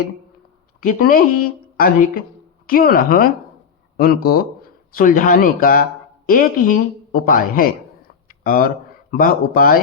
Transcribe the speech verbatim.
कितने ही अधिक क्यों न हो, उनको सुलझाने का एक ही उपाय है और वह उपाय